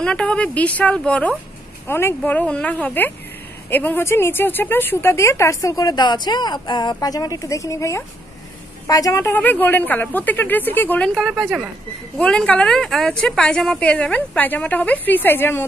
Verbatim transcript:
ওড়নাটা হবে বিশাল বড়, অনেক বড় ওড়না হবে এবং হচ্ছে নিচে হচ্ছে আপনার সুতা দিয়ে টার্সেল করে দেওয়া আছে। পাজামাটা একটু দেখিনি ভাইয়া, পায়জামাটা হবে গোল্ডেন কালার। প্রত্যেকটা ড্রেসের কি গোল্ডেন কালার পায়জামা? গোল্ডেন কালারের হচ্ছে পায়জামা পেয়ে যাবেন। পায়জামাটা হবে ফ্রি সাইজের মধ্যে।